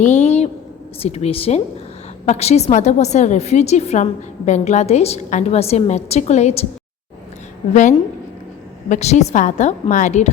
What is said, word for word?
situation, Bakshi's mother was a refugee from Bangladesh and was a matriculate when Bakshi's father married